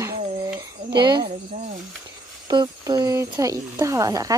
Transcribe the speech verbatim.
chứ bự bự thấy to là khác